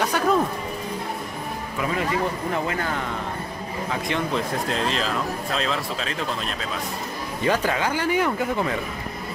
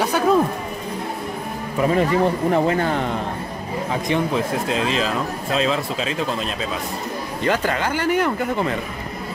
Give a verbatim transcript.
¿La sacró? Por lo menos hicimos una buena acción pues este día, ¿no? Se va a llevar su carrito con Doña Pepas. ¿Y va a tragarla, Neon? ¿Qué vas a comer?